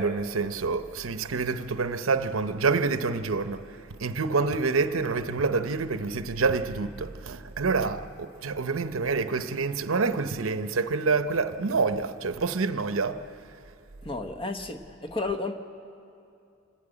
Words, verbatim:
Nel senso, se vi scrivete tutto per messaggi, quando già vi vedete ogni giorno, in più quando vi vedete non avete nulla da dirvi perché vi siete già detti tutto. Allora, cioè, ovviamente magari è quel silenzio, non è quel silenzio, è quella, quella noia, cioè posso dire noia? Noia, eh sì, è quella...